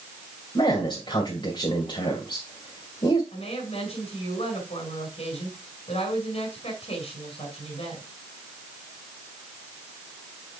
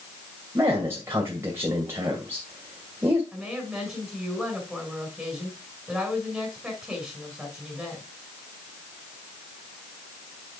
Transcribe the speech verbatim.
Man, there's contradiction in terms. These I may have mentioned to you on a former occasion that I was in expectation of such an event.